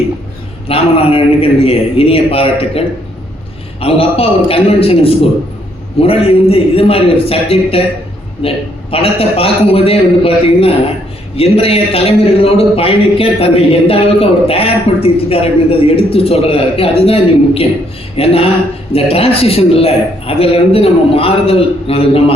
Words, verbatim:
ராமநாராயணனுக்கு என்னுடைய இனிய பாராட்டுக்கள். அவங்க அப்பா ஒரு கன்வென்ஷனல் ஸ்கூல். முரளி வந்து இது மாதிரி ஒரு சப்ஜெக்டை இந்த படத்தை பார்க்கும்போதே வந்து பார்த்திங்கன்னா இன்றைய தலைமுறைகளோடு பயணிக்க தன்னை எந்த அளவுக்கு அவர் தயார்படுத்திட்டு இருக்காரு அப்படின்றத எடுத்து சொல்கிறதா இருக்குது. அதுதான் இன்றைக்கி முக்கியம். ஏன்னா இந்த டிரான்சிஷனில் அதில் வந்து நம்ம மாறுதல் அது நம்ம